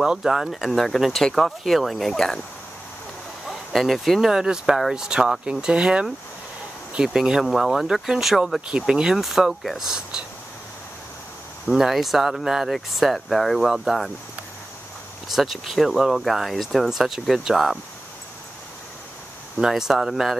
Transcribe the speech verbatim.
well done, and they're going to take off healing again. And if you notice, Barry's talking to him, keeping him well under control, but keeping him focused. Nice automatic set, very well done. Such a cute little guy, he's doing such a good job. Nice automatic